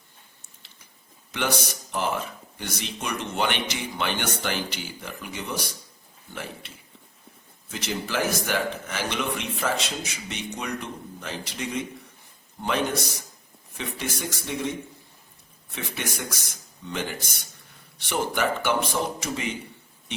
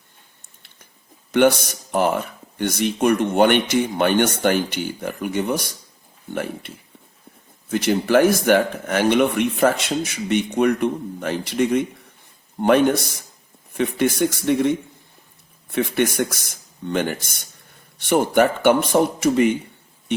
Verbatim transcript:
plus R is equal to one eighty minus ninety. That will give us ninety, which implies that angle of refraction should be equal to ninety degree minus fifty-six degree, fifty-six minutes. So that comes out to be